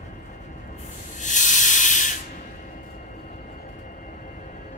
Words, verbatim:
(no speech)